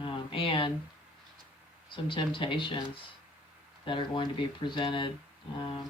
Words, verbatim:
um, and some temptations that are going to be presented um,